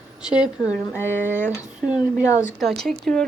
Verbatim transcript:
şey yapıyorum. E, suyunu birazcık daha çektiriyorum.